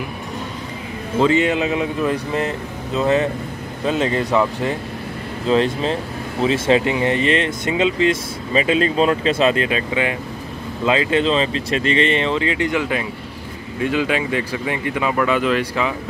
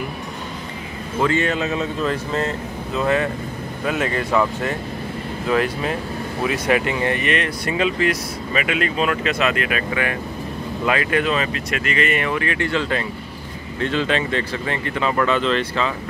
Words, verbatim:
और ये अलग अलग जो है इसमें जो है पहले के हिसाब से जो है इसमें पूरी सेटिंग है। ये सिंगल पीस मेटेलिक बोनट के साथ ये ट्रैक्टर है। लाइटें जो हैं पीछे दी गई हैं। और ये डीजल टैंक डीजल टैंक देख सकते हैं कितना बड़ा जो है इसका